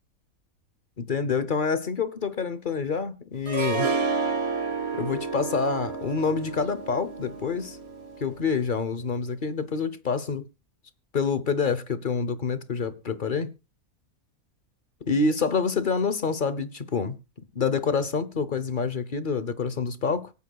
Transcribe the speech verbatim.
Entendeu? Então é assim que eu tô querendo planejar. E eu vou te passar o nome de cada palco depois, que eu criei já uns nomes aqui. Depois eu te passo pelo P D F, que eu tenho um documento que eu já preparei. E só pra você ter uma noção, sabe? Tipo, da decoração, tô com as imagens aqui, da decoração dos palcos.